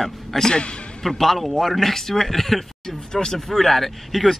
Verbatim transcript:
I said, put a bottle of water next to it and throw some food at it. He goes,